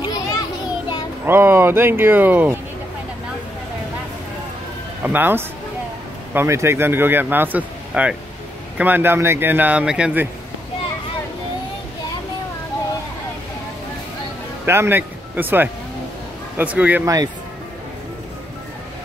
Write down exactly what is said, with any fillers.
Oh, thank you. I need to find a mouse for their lap. A mouse? Yeah. Want me to take them to go get mouses? All right. Come on, Dominic and uh, Mackenzie. Dominic, this way. Let's go get mice.